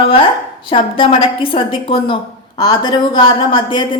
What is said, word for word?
അവർ ശബ്ദമടക്കി ശ്രദ്ധിക്കുന്നു. ആദരവ് കാരണം അദ്ദേഹത്തിന്